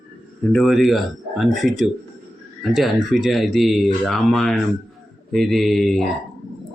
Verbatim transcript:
రెండవదిగా అన్ఫిట్ అంటే అన్ఫిట్ ఇది రామాయణం ఇది